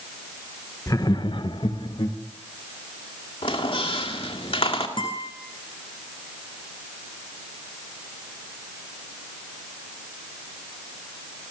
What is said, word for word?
(no speech)